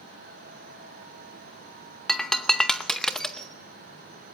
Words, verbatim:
(no speech)